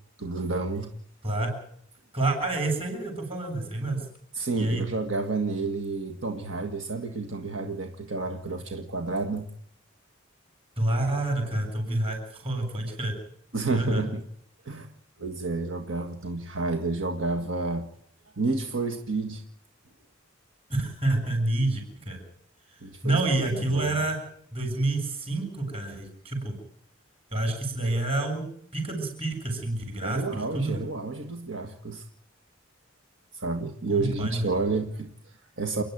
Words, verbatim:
Grandão. Claro, claro, é esse aí, eu tô falando, esse aí mesmo. E Sim, eu aí? jogava nele Tomb Raider, sabe aquele Tomb Raider da época que a Lara Croft era quadrada? Claro, cara, Tomb Raider, pô, pode crer. Aham. Pois é, jogava Tomb Raider, jogava Need for Speed. Nítido, cara. Need for Não, e Speed era aquilo bom. era dois mil e cinco, cara, e, tipo, eu acho que isso daí era o pica dos picas, assim, de Era o gráfico, de auge, era tudo. o auge dos gráficos, sabe? E hoje Pô, a pode gente crer. olha essa